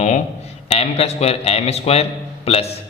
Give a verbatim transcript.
M का square M square plus